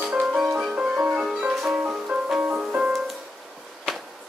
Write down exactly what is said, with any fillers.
(no speech)